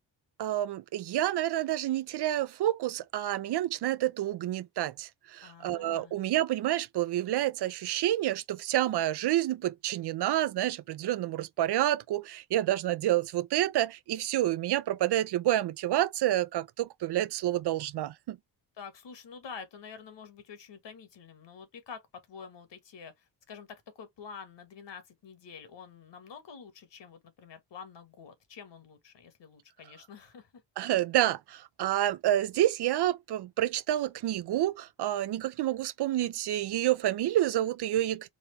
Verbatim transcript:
Ам, я, наверное, даже не теряю фокус, а меня начинает это угнетать. А, у А. меня, понимаешь, появляется ощущение, что вся моя жизнь подчинена, знаешь, определенному распорядку. Я должна делать вот это, и всё, и у меня пропадает любая мотивация, как тока появляется слово "должна". Так, слушай, ну да, это, наверно, может быть очень утомительным. Но вот и как, по-твоему, вот эти, скажем так, такой план на двенадцать недель, он намного лучше, чем вот, например, план на год? Чем он лучше, если лучше, конечно? Да, а, э, здесь я п прочитала книгу, а, никак не могу вспомнить её фамилию, зовут её Екат